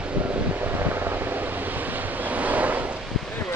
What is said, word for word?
(no speech)